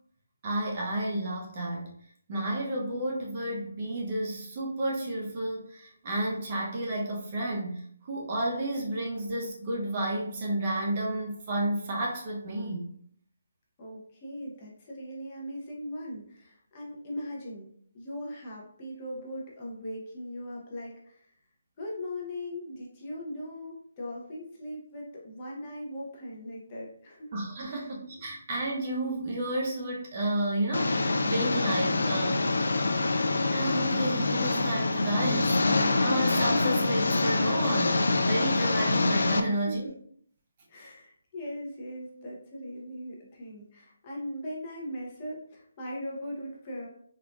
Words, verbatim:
I I love that. My robot would be this super cheerful and chatty like a friend who always brings this good vibes and random fun facts with me. Okay, that's a really amazing one. And imagine your happy robot uh, waking you up like, "Good morning. Did you know dolphins sleep with one eye open like that?" And you yours would uh, you know wake like uh, "Ah, okay, it is time to rise. Uh, success waits for no one. Very dramatic mental energy. Yes, yes, that's a really thing. And when I mess up, my robot would pre-